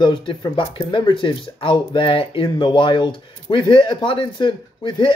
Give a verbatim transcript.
those different back commemoratives out there in the wild. We've hit a Paddington. We've hit